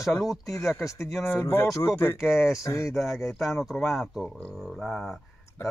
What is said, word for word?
Saluti da Castiglione del Bosco, perché se da Gaetano ho trovato uh, la